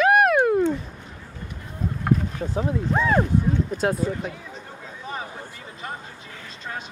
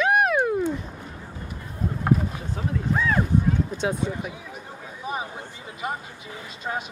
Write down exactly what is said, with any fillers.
So some of these guys you see. It does look like.